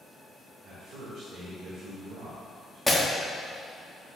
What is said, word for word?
At first, they